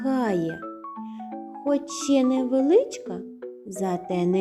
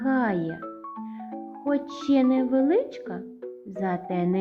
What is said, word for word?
гає, хоч ще невеличка, зате не